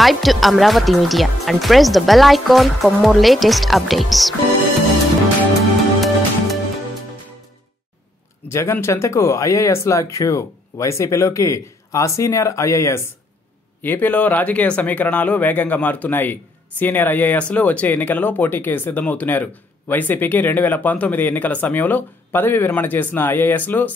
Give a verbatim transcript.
Subscribe to Amravati Media and press the bell icon for more latest updates. Jagan చెంతకు ఐఏఎస్ల queue, వైసీపీలోకి ఆ senior IAS. ఏపీలో రాజకీయ సమీకరణాలు వేగంగా మారుతున్నాయి. సీనియర్ ఐఏఎస్లు వచ్చే ఎన్నికలలో పోటీకి సిద్ధమవుతున్నారు. వైసీపీకి రెండు వేల పంతొమ్మిది ఎన్నికల సమయంలో పదవి విరమణ చేసిన ఐఏఎస్లు